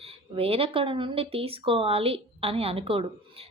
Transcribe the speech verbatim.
వేరొకడి నుండి తీసుకోవాలి అని అనుకోడు.